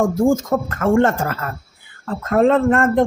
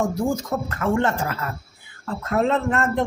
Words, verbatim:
और दूध खूब खौलत रहा। अब खौलत ना